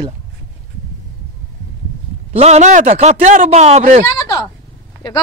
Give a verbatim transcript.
लाना है तो खाते यार बाप रे